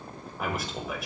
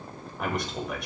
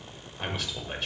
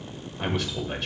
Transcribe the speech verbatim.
I was told that